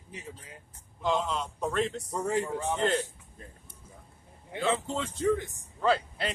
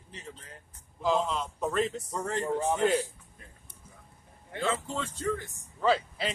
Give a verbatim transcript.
nigga, man. Uh, uh, Barabbas. Barabbas, yeah. yeah. And of course, Judas. Right. And